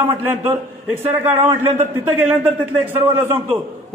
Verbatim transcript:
म्हटल्यानंतर एक्सरे काढा म्हटल्यानंतर तिथं गेल्यानंतर तिथल्या एक्सरेवाला सांगतो